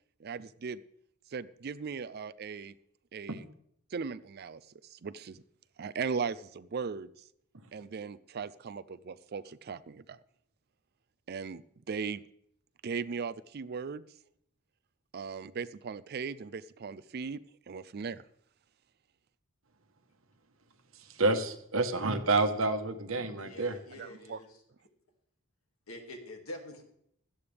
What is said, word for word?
And I just did said, give me a a, a sentiment analysis, which is uh, analyzes the words and then tries to come up with what folks are talking about. And they gave me all the keywords um, based upon the page and based upon the feed, and went from there. That's that's a hundred thousand dollars worth of game right there. I got reports. It, it, it definitely